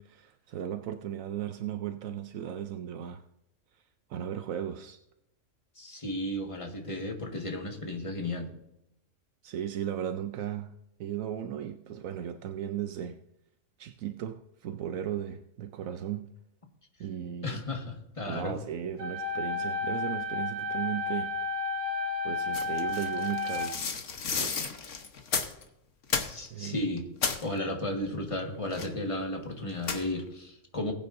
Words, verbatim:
se da la oportunidad de darse una vuelta a las ciudades donde va, van a haber juegos. Sí, ojalá se te dé porque sería una experiencia genial. Sí, sí, la verdad nunca he ido a uno y pues bueno, yo también desde chiquito, futbolero de, de corazón. Y no, sí, Claro. es una experiencia, debe ser una experiencia totalmente pues increíble y única. Y, eh, Sí, ojalá la puedas disfrutar, ojalá se te dé la, la oportunidad de ir. ¿Cómo?